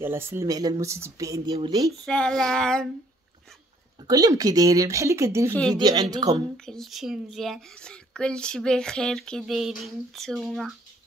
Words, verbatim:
يلا سلمي على المتتبعين ديالي. سلام. كلهم كي دايرين بحال اللي كديري في الفيديو عندكم؟ كلشي مزيان، كلشي بخير. كي دايرين نتوما؟